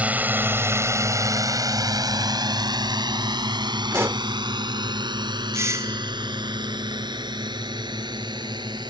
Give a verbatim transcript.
(no speech)